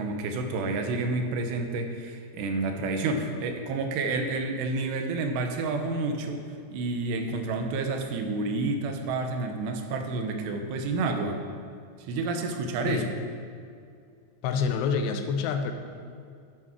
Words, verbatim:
como que eso todavía sigue muy presente en la tradición. Eh, como que el, el, el nivel del embalse bajó mucho y encontraron todas esas figuritas, parce, en algunas partes donde quedó pues sin agua. ¿Sí llegaste a escuchar eso? Parce, no lo llegué a escuchar, pero